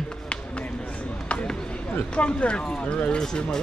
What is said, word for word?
Come thirty.